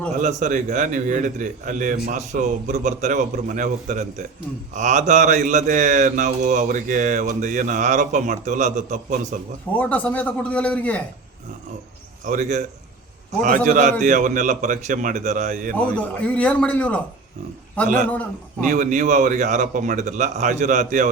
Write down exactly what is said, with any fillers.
ಅಲ್ಲ ಸರ್, ಈಗ ನೀವು ಹೇಳಿದ್ರಿ ಅಲ್ಲಿ ಮಾಸ್ಟರ್ ಒಬ್ರು ಬರ್ತಾರೆ ಒಬ್ರು ಮನೆ ಹೋಗ್ತಾರೆ ಅಂತೆ. ಆಧಾರ ಇಲ್ಲದೆ ನಾವು ಅವರಿಗೆ ಒಂದು ಏನು ಆರೋಪ ಮಾಡ್ತೀವಲ್ಲ ಅದು ತಪ್ಪು ಅನ್ಸಲ್ವಾ? ಫೋಟೋ ಸಮೇತ ಕೊಟ್ಟಿದ್ವಲ್ಲ ಇವರಿಗೆ, ಅವರಿಗೆ ಹಾಜರಾತಿ ಅವನ್ನೆಲ್ಲ ಪರೀಕ್ಷೆ ಮಾಡಿದಾರ? ಏನು ಇವ್ರು ಏನು ಮಾಡಿಲ್ಲ ಇವರು? ನೀವು ನೀವು ಅವರಿಗೆ ಆರೋಪ ಮಾಡಿದ್ರಲ್ಲ ಹಾಜರಾತಿ